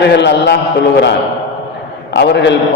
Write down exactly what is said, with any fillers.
அல்லாஹ் சொல்லுகிறான், அவர்கள்